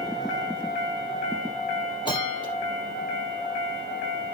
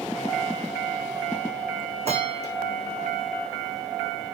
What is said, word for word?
(no speech)